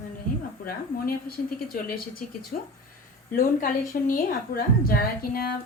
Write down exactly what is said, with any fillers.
রহিম আপুরা, মনিয়া ফ্যাশন থেকে চলে এসেছি কিছু লোন কালেকশন নিয়ে। আপুরা যারা কিনা